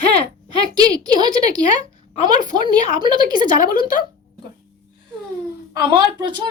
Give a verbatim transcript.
হ্যাঁ হ্যাঁ কি কি হয়েছে নাকি? হ্যাঁ আমার ফোন নিয়ে আপনারা তো কিসে জ্বালা বলুন তো? আমার প্রচন্ড